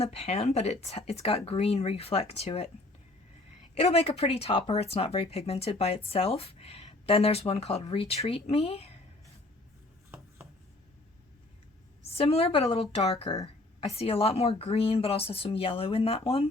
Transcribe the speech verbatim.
the pan, but it's, it's got green reflect to it. It'll make a pretty topper. It's not very pigmented by itself. Then there's one called Retreat Me. Similar, but a little darker. I see a lot more green, but also some yellow in that one.